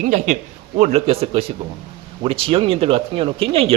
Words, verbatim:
굉장히 원을 느꼈을 것이고 우리 지역민들 같은 경우는 굉장히